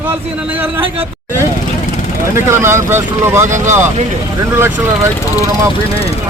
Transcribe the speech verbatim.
ఎన్నికల మేనిఫెస్టోలో భాగంగా రెండు లక్షల రైతు రుణమాఫీని